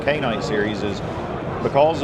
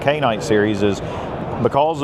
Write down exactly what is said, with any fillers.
K-Night series is because